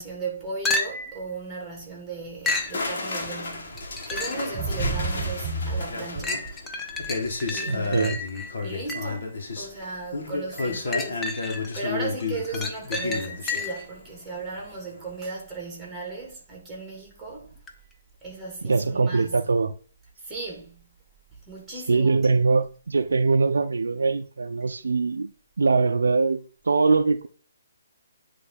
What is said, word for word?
ración de pollo o una ración de, de carne de león. Que son muy sencillos, nada más es a la plancha. Okay, this is uh, the corrugated iron, but this is o sea, a little bit closer and uh, we're just Pero ahora sí que eso es una comida sencilla, porque si habláramos de comidas tradicionales aquí en México, es así. Ya se complica más... todo. Sí, muchísimo. Sí, yo tengo, yo tengo unos amigos mexicanos y la verdad, todo lo que